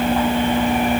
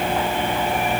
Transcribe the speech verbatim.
(no speech)